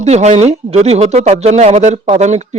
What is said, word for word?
অবধি হয়নি, যদি হতো তার জন্য আমাদের প্রাথমিক